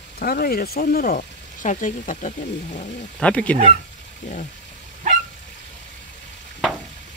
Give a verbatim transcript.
바로 이렇게 손으로 살짝이 갖다 대면 나와요. 다 뺏겼네. 야.